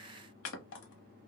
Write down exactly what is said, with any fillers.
(no speech)